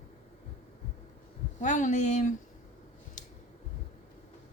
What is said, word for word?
Ouais, on est...